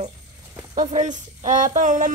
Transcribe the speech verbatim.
അപ്പോൾ ഫ്രണ്ട്സ് അപ്പോൾ